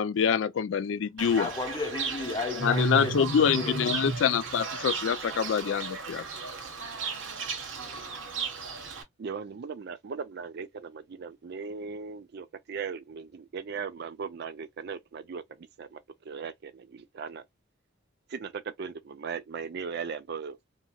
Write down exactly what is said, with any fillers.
ambiana kwamba nilijua. Nakwambia hivi na ninachojua engineer sana sasa siasa kabla hajaanza siasa. Jamani, mbona mna mbona mnahangaika na majina mengi wakati hayo mengine? Yaani hayo mambo mnahangaika nayo tunajua kabisa matokeo yake yanajulikana. Sisi tunataka tuende maeneo yale ambayo